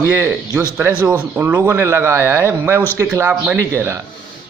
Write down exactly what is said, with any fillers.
ये जो इस तरह से उन लोगों ने लगाया है, मैं उसके खिलाफ मैं नहीं कह रहा।